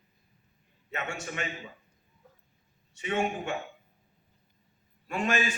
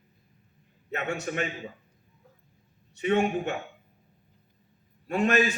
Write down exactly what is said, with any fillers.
야번 서마이 부바, 수용 부바, 멍마이